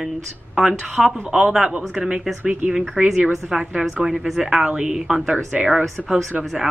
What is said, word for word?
And on top of all that, what was going to make this week even crazier was the fact that I was going to visit Allie on Thursday, or I was supposed to go visit Allie